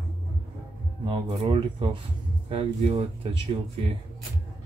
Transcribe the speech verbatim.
много роликов, как делать точилки